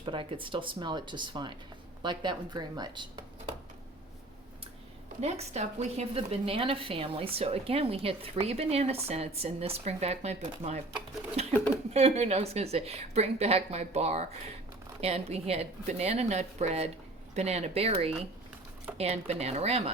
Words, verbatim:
but I could still smell it just fine. Like that one very much. Next up, we have the banana family. So again, we had three banana scents in this Bring Back My my moon. I was going to say Bring Back My Bar, and we had banana nut bread, banana berry, and Bananarama.